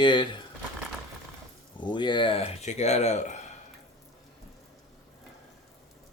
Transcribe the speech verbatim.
Oh yeah, check it out.